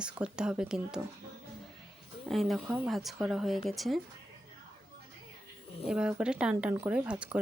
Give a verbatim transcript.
করতে হবে কিন্তু। এই দেখো ভাঁজ করা হয়ে গেছে। এভাবে করে টান টান করে ভাঁজ করে